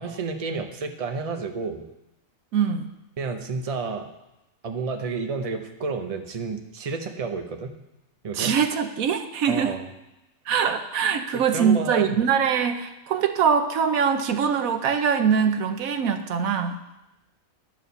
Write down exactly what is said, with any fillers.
할 수 있는 게임이 없을까 해가지고 응. 그냥 진짜 아 뭔가 되게 이건 되게 부끄러운데 진 지뢰찾기 하고 있거든 요새. 지뢰찾기? 어 그거 그런 거 진짜 하고 있어. 옛날에 컴퓨터 켜면 기본으로 깔려있는 그런 게임이었잖아.